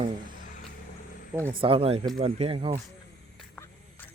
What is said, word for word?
วงสาวหน่อยเพิ่นบ้านแพงเฮา